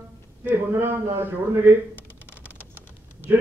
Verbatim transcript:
ਤੇ ਹੁਨਰਾਂ ਨਾਲ ਜੋੜਨਗੇ।